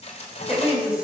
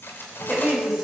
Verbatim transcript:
That means